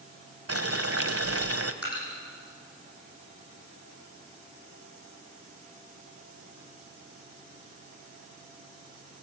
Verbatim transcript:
(no speech)